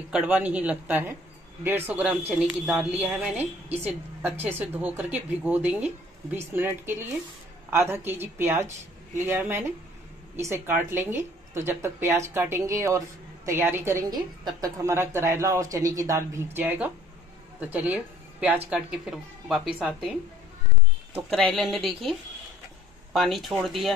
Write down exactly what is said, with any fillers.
कड़वा नहीं लगता है। डेढ़ सौ ग्राम चने की दाल लिया है मैंने, इसे अच्छे से धो करके भिगो देंगे बीस मिनट के लिए। आधा केजी प्याज लिया है मैंने, इसे काट लेंगे। तो जब तक प्याज काटेंगे और तैयारी करेंगे तब तक हमारा करेला और चने की दाल भीग जाएगा। तो चलिए प्याज काट के फिर वापस आते हैं। तो करेले ने देखिए पानी छोड़ दिया